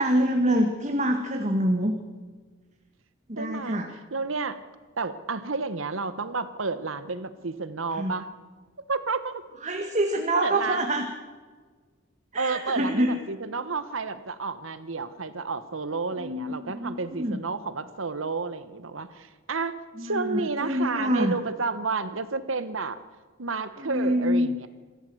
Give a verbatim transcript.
อ่าลืมเลยพี่มาร์คคือของหนูได้ใช่ไหมค่ะแล้วเนี่ยแต่อ่ะถ้าอย่างเงี้ยเราต้องแบบเปิดร้านเป็นแบบซีซันนอลปะเฮ้ยซีซันนอลก็มา เปิดร้านเออเปิดร้านเป็นแบบซีซันนอลพอใครแบบจะออกงานเดี่ยวใครจะออกโซโล่อะไรอย่างเงี้ยเราก็ทำเป็นซีซันนอลของแบบโซโล่อะไรอย่างเงี้ยแบบว่าอ่ะช่วงนี้นะคะจริงค่ะเมนูประจำวันก็จะเป็นแบบมาร์เกอร์อะไรอย่างเงี้ย